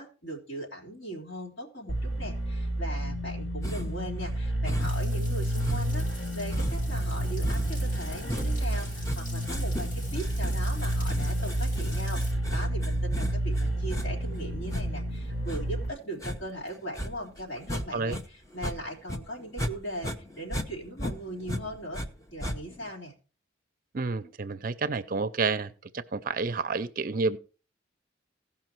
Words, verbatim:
được giữ ẩm nhiều hơn, tốt hơn một chút nè. Và bạn cũng đừng quên nha, bạn hỏi những người xung quanh á, về cái cách mà họ giữ ấm cho cơ thể như thế nào, hoặc là có một vài cái tip nào đó mà họ đã từng phát hiện ra hông? Đó, thì mình tin rằng cái việc mà chia sẻ kinh nghiệm như thế này nè, vừa giúp ích được cho cơ thể của bạn, đúng hông? Cho bản thân Hợp bạn lý. nè, mà lại còn có những cái chủ đề để nói chuyện với mọi người nhiều hơn nữa, thì bạn nghĩ sao nè? Ừm, thì mình thấy cách này cũng ô kê nè, c chắc cũng phải hỏi, kiểu như